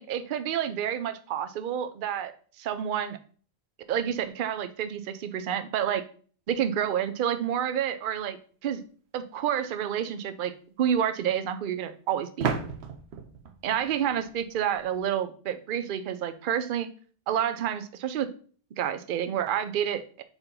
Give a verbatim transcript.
it could be like very much possible that someone, like you said, could have like fifty, sixty percent, but like they could grow into like more of it, or like, because of course a relationship, like who you are today is not who you're gonna always be. And I can kind of speak to that a little bit briefly because like personally, a lot of times, especially with guys dating, where I've dated